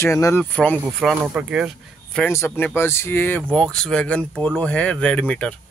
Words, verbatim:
Channel from Gufran auto care. Friends, अपने पास ये Volkswagen पोलो है रेड मीटर।